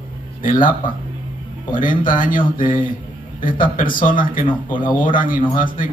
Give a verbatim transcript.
del A P A, cuarenta años de, de estas personas que nos colaboran y nos hacen